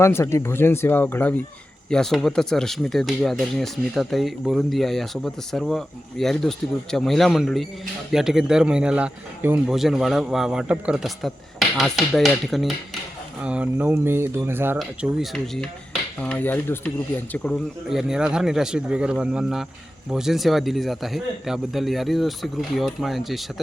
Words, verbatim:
सर्वांसाठी भोजन सेवा घडावी यासोबतच रश्मिताई दुबे, आदरणीय स्मिताताई बोरुंदिया यासोबतच सर्व यारी दोस्ती ग्रुपच्या महिला मंडळी या ठिकाणी दर महिन्याला येऊन भोजन वाढ वा वाटप करत असतात। आजसुद्धा या ठिकाणी नऊ मे दोन हजार चोवीस रोजी यारी दोस्ती ग्रुप यांच्याकडून या निराधार निराश्रित बेघर बांधवांना भोजन सेवा दिली जात आहे। त्याबद्दल यारी दोस्ती ग्रुप यवतमाळ यांचे शत